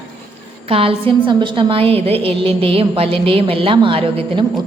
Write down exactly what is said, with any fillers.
calcium സമ്പുഷ്ടമായ ഇത് എല്ലിൻ്റെയും പല്ലിൻ്റെയും എല്ലാം ആരോഗ്യത്തിനും